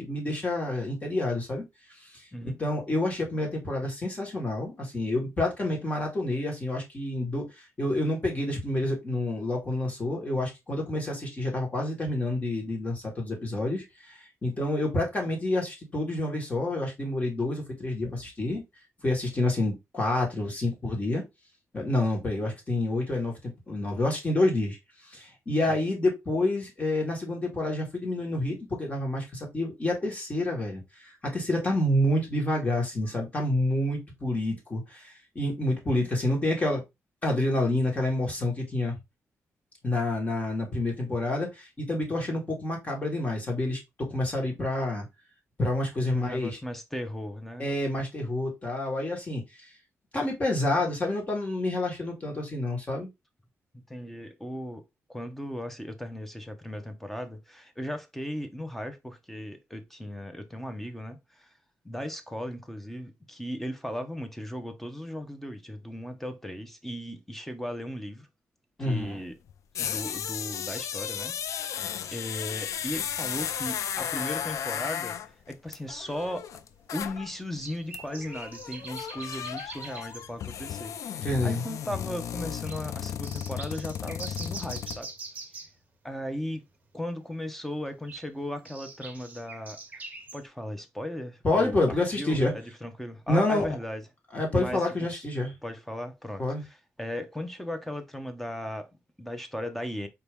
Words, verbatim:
me deixa entediado, sabe? Uhum. Então, eu achei a primeira temporada sensacional, assim, eu praticamente maratonei, assim, eu acho que do, eu, eu não peguei das primeiras, no, logo quando lançou, eu acho que quando eu comecei a assistir já estava quase terminando de, de lançar todos os episódios, então eu praticamente assisti todos de uma vez só, eu acho que demorei dois ou foi três dias para assistir, fui assistindo, assim, quatro, cinco por dia, não, não, peraí, eu acho que tem oito ou é nove, nove, eu assisti em dois dias. E aí, depois, é, na segunda temporada, já fui diminuindo o ritmo, porque estava mais cansativo. E a terceira, velho, a terceira tá muito devagar, assim, sabe? Tá muito político, e muito política, assim. Não tem aquela adrenalina, aquela emoção que tinha na, na, na primeira temporada. E também tô achando um pouco macabra demais, sabe? Eles tô começando a ir pra, pra umas coisas mais... mais terror, né? É, mais terror e tal. Aí, assim, tá meio pesado, sabe? Não tá me relaxando tanto assim, não, sabe? Entendi. O... Quando assim, eu terminei de assistir a primeira temporada, eu já fiquei no hype, porque eu tinha, eu tenho um amigo, né, da escola, inclusive, que ele falava muito, ele jogou todos os jogos do The Witcher, do um até o três, e, e chegou a ler um livro que, uhum. do, do, da história, né, é, e ele falou que a primeira temporada é tipo assim, é só o iniciozinho de quase nada, e tem umas coisas muito surreais ainda pra acontecer. Uhum. Aí quando tava começando a, a segunda temporada, eu já tava assim no hype, sabe? Aí quando começou, aí quando chegou aquela trama da... Pode falar spoiler? Pode, pode, porque eu assisti já. É de tranquilo? Ah, não, não, é verdade. É, pode Mas, falar que eu já assisti já. Pode falar? Pronto. Pode. É, quando chegou aquela trama da, da história da Yen,